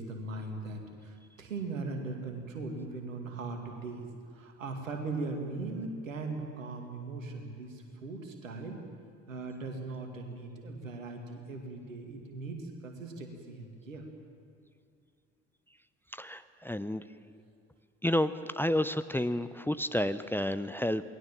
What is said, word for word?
the mind that things are under control even on hard days. A familiar meal can calm emotion. This food style uh, does not need a variety every day. It needs consistency and care. And you know, I also think food style can help